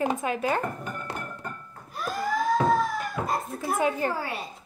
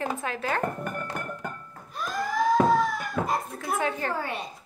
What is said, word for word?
inside there. That's Look the inside here. For it.